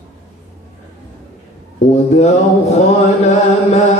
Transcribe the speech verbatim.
ودخل